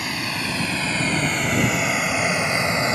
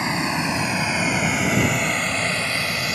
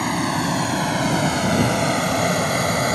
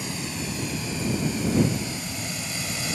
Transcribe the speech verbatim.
(no speech)